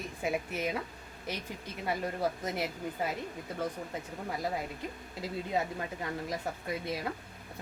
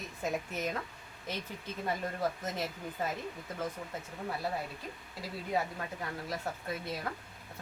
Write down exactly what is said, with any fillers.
Select ചെയ്യണം. Eight ഫിഫ്റ്റിക്ക് നല്ലൊരു work തന്നെയായിരിക്കും ഈ സാരി. വിത്ത് ബ്ലൗസ് കൂടെ തച്ചിരുമ്പോൾ നല്ലതായിരിക്കും. എൻ്റെ വീഡിയോ ആദ്യമായിട്ട് കാണണമെങ്കിൽ സബ്സ്ക്രൈബ് ചെയ്യണം.